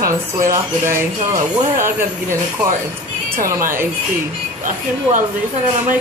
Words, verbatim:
Kind of sweat out the dang car. What? I got to get in the car and turn on my A C. I can't do all of this. I got to make